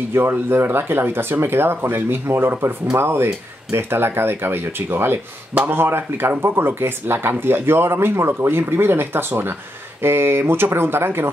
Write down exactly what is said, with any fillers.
Y yo de verdad que la habitación me quedaba con el mismo olor perfumado de, de esta laca de cabello, chicos, ¿vale? Vamos ahora a explicar un poco lo que es la cantidad. Yo ahora mismo lo que voy a imprimir en esta zona. Eh, muchos preguntarán que no